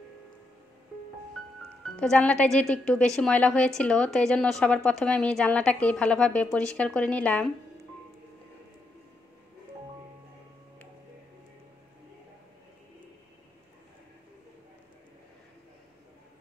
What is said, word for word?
তো জানলাটা যেহেতু একটু বেশি ময়লা হয়েছিল, তো এই জন্য সবার প্রথমে আমি জানলাটাকে ভালোভাবে পরিষ্কার করে নিলাম।